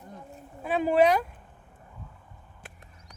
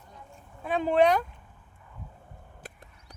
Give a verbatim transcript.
અને મૂળા